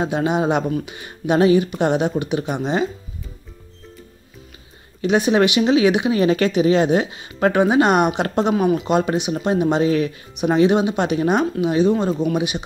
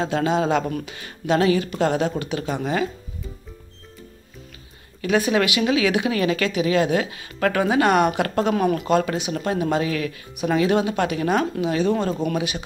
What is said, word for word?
தன லாபம் தன ஈர்ப்புக்காக தான் கொடுத்துருக்காங்க. இதில் சில விஷயங்கள் எதுக்குன்னு எனக்கே தெரியாது. பட் வந்து நான் கற்பகம் அவங்களுக்கு கால் பண்ணி சொன்னப்போ இந்த மாதிரி சொன்னாங்க. இது வந்து பார்த்திங்கன்னா இதுவும் ஒரு கோமதி சக்கரம்